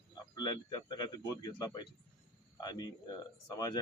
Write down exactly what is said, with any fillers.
आपल्याला त्यातनं काय ते बोध घेतला पाहिजे आणि समाजा